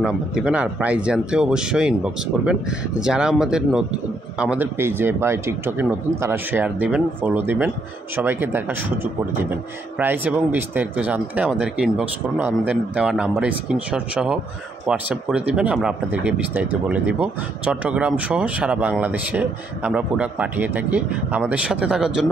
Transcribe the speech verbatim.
Number দেবেন। আর price জানতে অবশ্যই ইনবক্স করবেন। যারা আমাদের নতুন আমাদের পেজে বা টিকটকে নতুন তারা শেয়ার দেবেন, ফলো দেবেন, সবাইকে দেখার সুযোগ করে দেবেন। প্রাইস এবং বিস্তারিত জানতে আমাদেরকে ইনবক্স করুন, আমাদের দেওয়া নাম্বারে স্ক্রিনশট সহ হোয়াটসঅ্যাপ করে দেবেন, আমরা আপনাদেরকে বিস্তারিত বলে দেব। চট্টগ্রাম সহ সারা বাংলাদেশে আমরা প্রোডাক্ট পাঠিয়ে থাকি। আমাদের সাথে থাকার জন্য